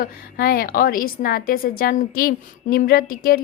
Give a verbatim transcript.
हैं और इस नाते से जन्म की निवृत्ति के